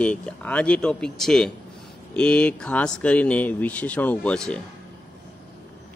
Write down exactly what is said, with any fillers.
કે આ જે ટોપિક છે એ ખાસ કરીને વિશેષણ ઉપર છે.